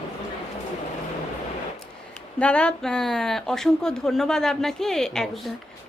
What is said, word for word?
দাদা অসংখ্য ধন্যবাদ আপনাকে। এক